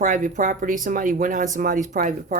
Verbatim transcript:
private property. Somebody went on somebody's private property.